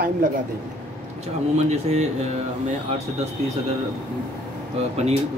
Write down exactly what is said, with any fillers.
Time लगा देंगे। अच्छा, अमूमन जैसे हमें आठ से दस पीस अगर पनीर